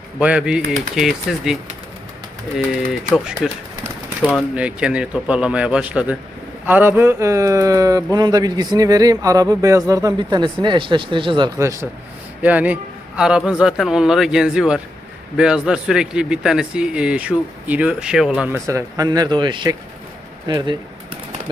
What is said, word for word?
Baya bir e, keyifsizdi. E, çok şükür şu an e, kendini toparlamaya başladı. Arabı e, bunun da bilgisini vereyim. Arabı beyazlardan bir tanesini eşleştireceğiz arkadaşlar. Yani arabın zaten onlara genzi var. Beyazlar sürekli bir tanesi e, şu iri şey olan mesela. Hani nerede o eşek? Nerede?